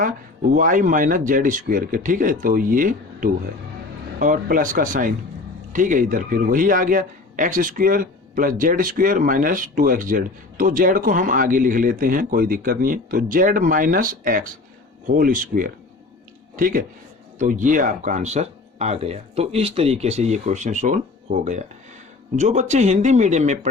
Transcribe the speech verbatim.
Y minus Z square के, ठीक है, तो ये टू है और प्लस का साइन, ठीक है, इधर फिर वही आ गया x square plus Z square minus two x Z, तो जेड को हम आगे लिख लेते हैं, कोई दिक्कत नहीं है, तो Z minus x whole square, ठीक है, तो ये आपका आंसर आ गया। तो इस तरीके से ये क्वेश्चन सोल्व हो गया। जो बच्चे हिंदी मीडियम में